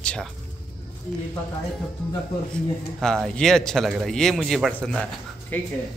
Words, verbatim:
अच्छा ये बताए तो पूरा कर दिए हैं। हाँ ये अच्छा लग रहा है, ये मुझे पसंद आया। ठीक है।